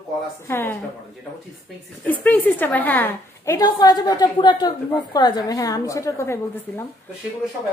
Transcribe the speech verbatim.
Call আছে সেটা model যেটা হচ্ছে স্প্রিং সিস্টেম স্প্রিং সিস্টেম হ্যাঁ এটাও করা যাবে, ওটা পুরোটা মুভ করা যাবে। হ্যাঁ আমি সেটার কথাই বলতেছিলাম। তো সেগুলো সব